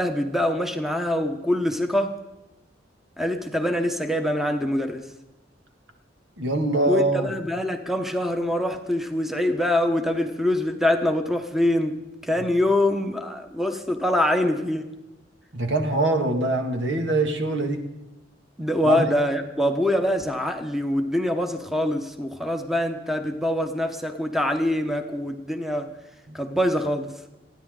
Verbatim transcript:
استهبت بقى وماشي معاها وكل ثقه. قالت لي طب انا لسه جايبه من عند المدرس. وانت يلا. بقى بقالك كام شهر ما رحتش وزعيق بقى، وطب الفلوس بتاعتنا بتروح فين؟ كان يوم بص طلع عيني فيه. ده كان حوار والله يا عم، ده ايه ده الشغلة دي؟ ده يعني وده وابويا بقى زعق لي والدنيا باظت خالص، وخلاص بقى انت بتبوظ نفسك وتعليمك، والدنيا كانت بايظه خالص.